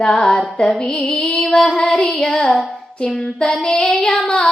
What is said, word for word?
ತಾರ್ತವೀವ ಹರಿಯ ಚಿಂತನೆಯ